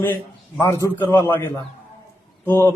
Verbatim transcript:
મારઝૂડ કરવા લાગેલા તો